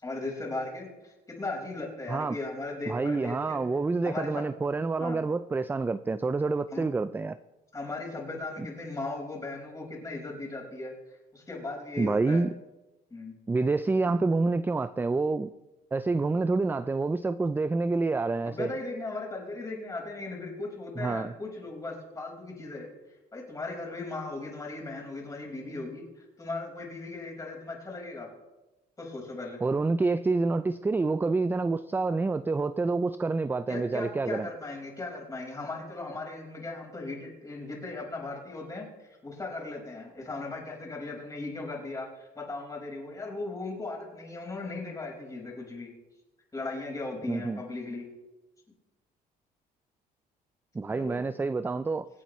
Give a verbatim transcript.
हमारे देश से बाहर के। कितना अजीब लगता है यार हाँ कि हमारे देश भाई, हमारे देश हाँ में वो भी तो देखा था हमारे मैंने, फॉरेन वालों को यार हाँ बहुत परेशान करते हैं, छोटे छोटे बच्चे भी हम करते हैं यार। हमारी सभ्यता में कितनी माओ को बहनों को कितना इज्जत दी जाती है, उसके बाद भी यही होता है। भाई हम्म। विदेशी यहाँ पे घूमने क्यों आते हैं? वो ऐसे ही घूमने थोड़ी ना आते हैं, वो भी सब कुछ देखने के लिए आ रहे हैं ऐसे। सभ्यता ही देखने, हमारे कल्चर ही देखने आते नहीं, लेकिन फिर कुछ होते हैं हाँ कुछ लोग बस फालतू की चीजें। भाई तुम्हारे घर में माँ होगी, तुम्हारी बहन होगी, तुम्हारी बीवी होगी, तुम्हारा कोई बीवी के करे तुम्हें अच्छा लगेगा? खुद सोचो पहले। और उनकी एक चीज नोटिस करी, वो कभी इतना गुस्सा नहीं होते, होते तो कुछ कर नहीं पाते हैं यार क्या बेचारे, क्या क्या करें। कर पाएंगे, क्या कर पाएंगे? हमारी चलो हमारे इसमें क्या है, हम तो हेटेड जितने अपना भारतीय होते हैं गुस्सा कर लेते हैं ये सामने, भाई कैसे कर लिया तुमने, ये क्यों कर दिया, बताऊंगा तेरी वो। यार वो वो उनको आदत नहीं है, उन्होंने नहीं देखा ऐसी चीजें कुछ भी, लड़ाइयाँ क्या होती हम्म हैं हम्म। पब्लिकली। भाई मैंने सही बताऊं तो